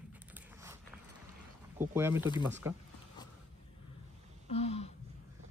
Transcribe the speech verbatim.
ここやめときますか。ああ、